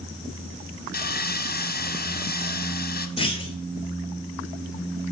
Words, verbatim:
(no speech)